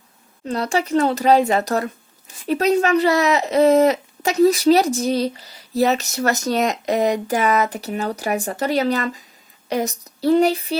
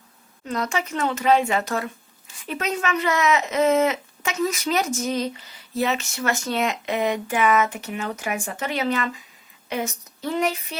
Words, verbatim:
No, taki neutralizator. I powiem wam, że yy, tak nie śmierdzi, jak się właśnie yy, da taki neutralizator. Ja miałam yy, z innej firmy